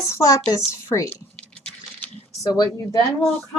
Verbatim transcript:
flap is free. So what you then will